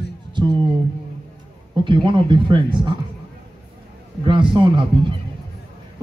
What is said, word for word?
to, okay, one of the friends, ah, grandson, Abi.